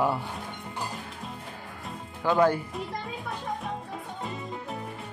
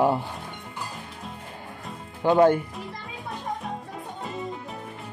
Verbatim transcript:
Bye bye.